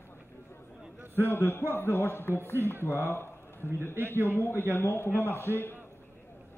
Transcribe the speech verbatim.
Sœur de Quartz de Roche qui compte six victoires. Celui de Ekeomo également. On va marcher.